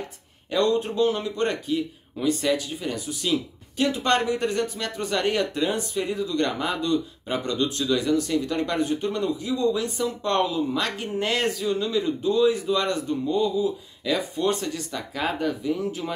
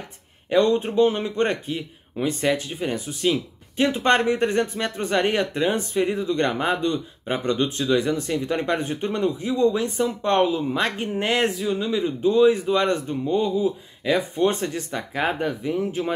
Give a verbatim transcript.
é outro bom nome por aqui, um e sete diferença o cinco. Quinto par, mil e trezentos metros areia, transferido do gramado para produtos de dois anos sem vitória em pares de turma no Rio ou em São Paulo. Magnésio, número dois do Aras do Morro, é força destacada, vem de uma